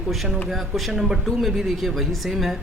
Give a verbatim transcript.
Question हो गया। Question number two में भी देखिए वही सेम है।